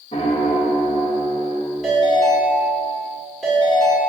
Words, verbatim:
(no speech)